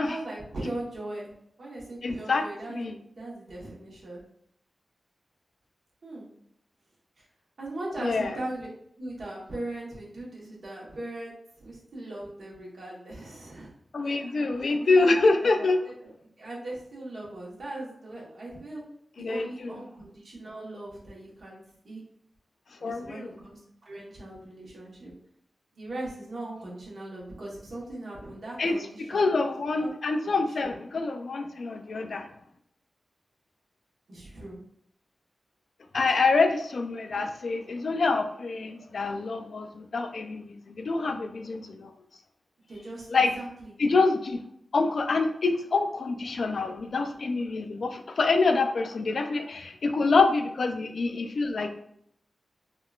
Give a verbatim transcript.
That's like pure joy. When they say pure joy, that's the Exactly. that's the definition. Hmm. As much as Yeah. sometimes we do with our parents, we do this with our parents, we still love them regardless. We do. We Yeah, do. definitely. And they still love us. That's the way I feel the They only do. unconditional love that you can see For is when it real. comes to parent-child relationship. The rest is not unconditional love because if something happened, that It's condition because of is one, not and sometimes condition. because of one thing or the other. It's true. I, I read it somewhere that says it's only our parents that love us without any reason. They don't have a reason to love us. They just Like exactly. they just do. Unco- and it's unconditional without any reason. But f- for any other person, they definitely they could love you because he, he, he feels like